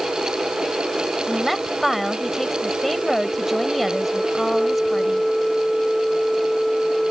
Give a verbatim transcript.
When he left the file, he takes the same road to join the others with all his party.